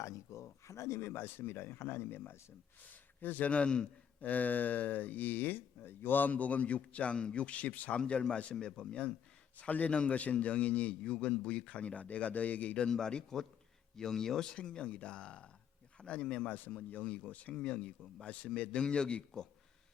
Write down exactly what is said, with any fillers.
아니고 하나님의 말씀이라니 하나님의 말씀. 그래서 저는 에, 이 요한복음 육 장 육십삼 절 말씀에 보면 살리는 것은 영이니 육은 무익하니라. 내가 너에게 이런 말이 곧 영이요 생명이다. 하나님의 말씀은 영이고 생명이고 말씀에 능력이 있고